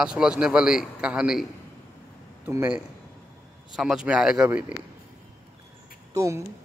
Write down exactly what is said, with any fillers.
सुलझने वाली कहानी तुम्हें समझ में आएगा भी नहीं। तुम